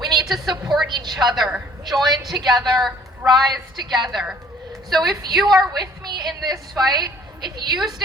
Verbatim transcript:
We need to support each other, join together, rise together. So if you are with me in this fight, if you stand